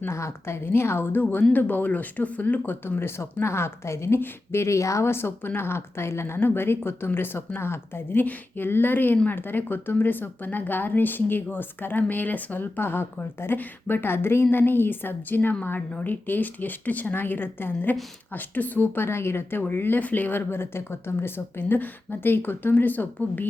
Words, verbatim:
ಸೊಪ್ಪನ್ನ ಹಾಕ್ತಾಯಿದ್ದೀನಿ. ಹೌದು, ಒಂದು ಬೌಲಷ್ಟು ಫುಲ್ ಕೊತ್ತಂಬರಿ ಸೊಪ್ಪನ್ನ ಹಾಕ್ತಾಯಿದ್ದೀನಿ. ಬೇರೆ ಯಾವ ಸೊಪ್ಪನ್ನು ಹಾಕ್ತಾಯಿಲ್ಲ ನಾನು, ಬರೀ ಕೊತ್ತಂಬರಿ ಸೊಪ್ಪನ್ನ ಹಾಕ್ತಾಯಿದ್ದೀನಿ. ಎಲ್ಲರೂ ಏನು ಮಾಡ್ತಾರೆ, ಕೊತ್ತಂಬರಿ ಸೊಪ್ಪನ್ನು ಗಾರ್ನಿಷಿಂಗಿಗೋಸ್ಕರ ಮೇಲೆ ಸ್ವಲ್ಪ ಹಾಕ್ಕೊಳ್ತಾರೆ. ಬಟ್ ಅದರಿಂದನೇ ಈ ಸಬ್ಜಿನ ಮಾಡಿ ನೋಡಿ, ಟೇಸ್ಟ್ ಎಷ್ಟು ಚೆನ್ನಾಗಿರುತ್ತೆ ಅಂದರೆ ಅಷ್ಟು ಸೂಪರಾಗಿರುತ್ತೆ. ಒಳ್ಳೆ ಫ್ಲೇವರ್ ಬರುತ್ತೆ ಕೊತ್ತಂಬರಿ ಸೊಪ್ಪಿಂದು. ಮತ್ತು ಈ ಕೊತ್ತಂಬರಿ ಸೊಪ್ಪು ಬಿ